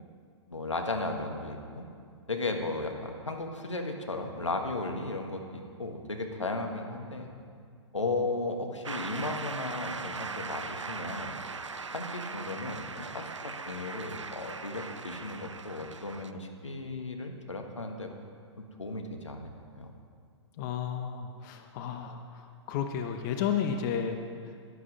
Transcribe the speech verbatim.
뭐 라자냐든지 되게 뭐 약간 한국 수제비처럼 라비올리 이런 것도 있고 되게 다양하긴 한데 어 혹시 입맛에나 괜찮게 맞으시면 한 끼 정도는 파스타 종류를 어 돌려서 드시는 것도 어찌 보면 식비를 절약하는 데 좀 도움이 되지 않을까요? 아. 아 그러게요. 예전에 이제